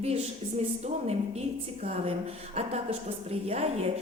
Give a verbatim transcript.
більш змістовним і цікавим, а також посприяє